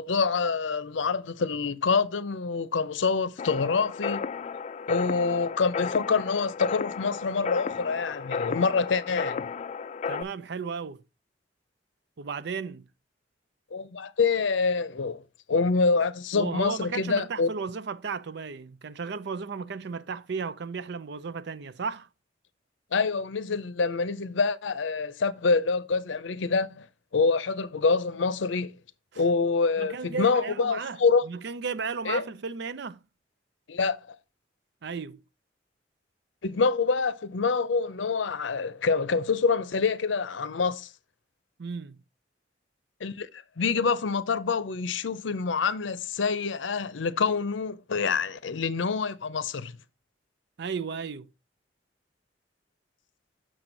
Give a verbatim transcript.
موضوع المعارضة القادم وكمصور فوتوغرافي، وكان بيفكر إن هو يستقر في مصر مرة أخرى، يعني مرة تاني. تمام، حلو قوي. وبعدين وبعدين وهتصب وهو ما مصر كانش كده مرتاح في و- الوظيفة بتاعته، باين كان شغال في وظيفة ما كانش مرتاح فيها وكان بيحلم بوظيفة تانية، صح؟ أيوة. ونزل لما نزل بقى، آه، ساب اللي هو الجواز الأمريكي ده وحضر بجواز المصري، ما وفي كان جايب دماغه عياله بقى معاه ما صورة. كان جايب عياله معاه في إيه؟ الفيلم هنا. لا. ايوه. في دماغه بقى في دماغه إن هو ع- كان كان في صورة مثالية كده عن مصر. امم. ال- بيجي بقى في المطار بقى ويشوف المعاملة السيئة لكونه، يعني لأن هو يبقى مصري. ايوه، ايوه.